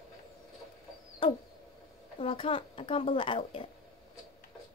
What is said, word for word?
Oh, well, I can't. I can't pull it out yet.